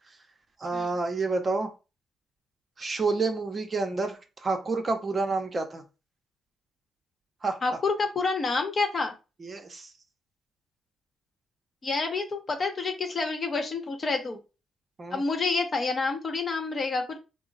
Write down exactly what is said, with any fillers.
आ, ये बताओ, शोले मूवी के अंदर ठाकुर का पूरा नाम क्या था? ठाकुर का पूरा नाम क्या था? यस। यार अभी तू पता है तुझे किस लेवल के क्वेश्चन पूछ रहा है तू? अब मुझे ये था, ये नाम थोड़ी नाम रहेगा कुछ।